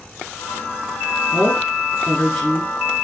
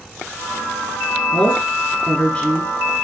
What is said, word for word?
Health, energy,